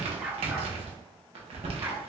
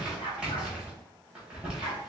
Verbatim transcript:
(no speech)